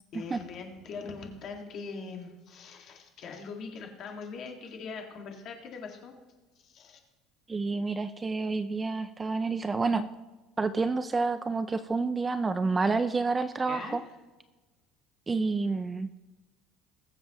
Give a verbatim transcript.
Bien, bien, te iba a preguntar que, que algo vi que no estaba muy bien, que querías conversar, ¿qué te pasó? Y mira, es que hoy día estaba en el trabajo, bueno, partiendo, o sea, como que fue un día normal al llegar al ¿Ya? trabajo y,